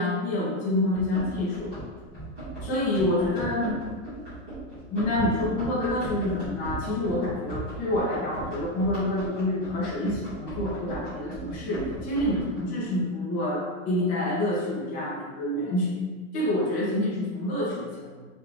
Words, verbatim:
业务精通这项技术。所以我觉得，那你说工作的乐趣是什么呢？其实我感觉对于我来讲，我觉得工作的乐趣就是和谁一起工作，对吧？你的同事，其实你的同事是你工作给你带来乐趣的这样的一个源泉。这个我觉得仅仅是从乐趣的角度。